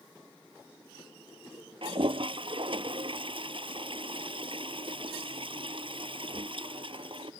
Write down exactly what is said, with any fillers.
(no speech)